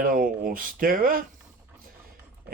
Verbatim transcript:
little stirrer.